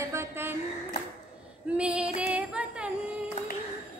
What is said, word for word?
वतन मेरे वतन